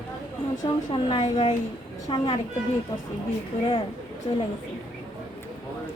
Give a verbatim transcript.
সংসার নাই ভাই, স্বামী আরেকটা বিয়ে করছি, বিয়ে করে চলে গেছি।